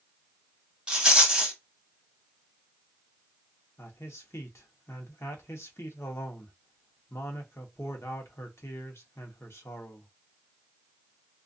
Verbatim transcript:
At his feet, and at his feet alone, Monica poured out her tears and her sorrow.